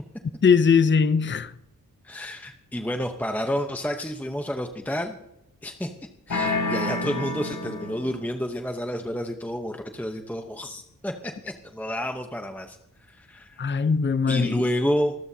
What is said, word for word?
Sí, sí, sí. Y bueno, pararon los taxis, fuimos al hospital y allá todo el mundo se terminó durmiendo así en la sala de espera, así todo borracho, así todo. No dábamos para más. Ay, güey, Y madre. luego